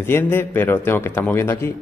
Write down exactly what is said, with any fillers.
Enciende, pero tengo que estar moviendo aquí